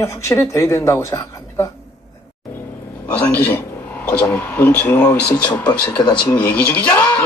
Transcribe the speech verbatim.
확실히 돼야 된다고 생각합니다. 마상길이 과장님, 넌 조용하고 있어. 이 젖밥 새끼다 지금 얘기 중이잖아.